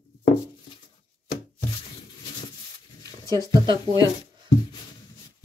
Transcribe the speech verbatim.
Тесто такое